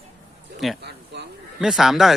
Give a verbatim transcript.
เนี่ยเมตรสามได้